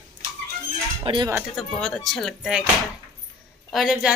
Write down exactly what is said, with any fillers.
और जब आते तो बहुत अच्छा लगता है घर, और जब